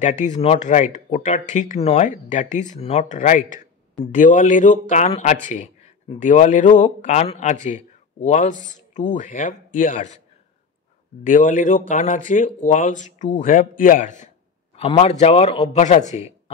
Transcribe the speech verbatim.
That is not right, ওটা ঠিক নয়, দ্যাট ইজ নট রাইট। দেওয়ালেরও কান আছে, দেওয়ালেরও কান আছে, ওয়ালস টু হ্যাভ ইয়ার্স, দেওয়ালেরও কান আছে, ওয়ালস টু হ্যাভ ইয়ার্স। আমার যাওয়ার অভ্যাস আছে,